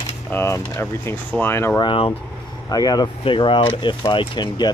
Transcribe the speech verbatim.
Um, everything's flying around. I gotta figure out if I can get